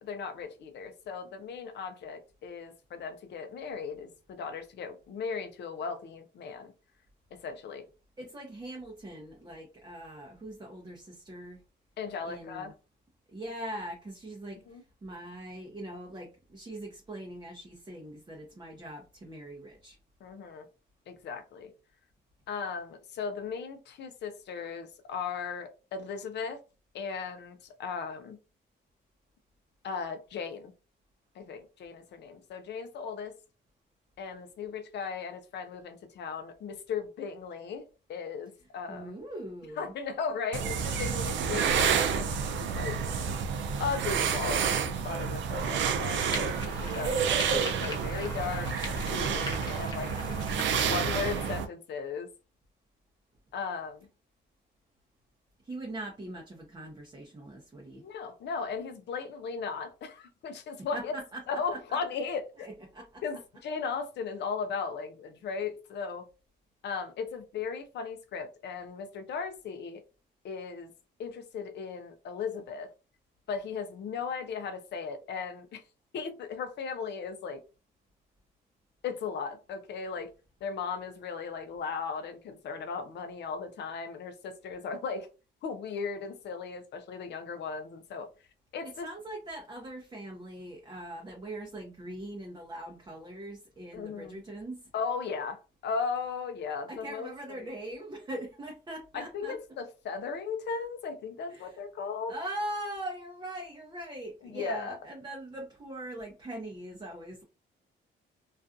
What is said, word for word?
but they're not rich either. So the main object is for them to get married, is the daughters to get married to a wealthy man, essentially. It's like Hamilton, like, uh, who's the older sister? Angelica. In, yeah, because she's like, mm-hmm. my, you know, like, she's explaining as she sings that it's my job to marry rich. Mm-hmm. Exactly. Um, so the main two sisters are Elizabeth and um, uh, Jane. I think Jane is her name. So Jane's the oldest, and this new rich guy and his friend move into town. Mister Bingley is, um, Ooh. I don't know, right? Very dark, and like one-word sentences. Um, he would not be much of a conversationalist, would he? No, no, and he's blatantly not, which is why it's so funny. Because Jane Austen is all about language, right? So um, it's a very funny script, and Mister Darcy is interested in Elizabeth, but he has no idea how to say it, and he, her family is like, it's a lot, okay? Like, their mom is really like loud and concerned about money all the time, and her sisters are like weird and silly, especially the younger ones, and so it's it just, sounds like that other family uh, that wears like green and the loud colors in mm-hmm. the Bridgertons. Oh yeah, oh yeah. I can't remember their name. I think it's the Featheringtons. I think that's what they're called. Oh, you're right. You're right. Yeah. yeah. And then the poor like Penny is always